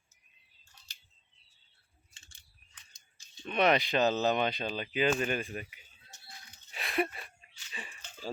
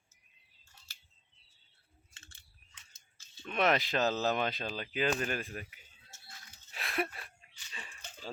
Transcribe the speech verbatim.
মাশাআল্লাহ মাশাআল্লাহ কি হয়েছে দেখ